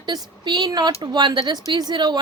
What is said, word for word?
is P zero one, that is P zero one.